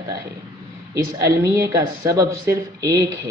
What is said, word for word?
है। इस अलमिये का सबब सिर्फ एक है।